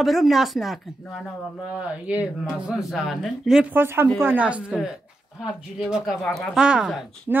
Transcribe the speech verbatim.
برهم ناس ناكن. أنا والله يه مازن زانن. ليه بخص حمكوا ناس تون. هاب جلي وكبار رابش زانج.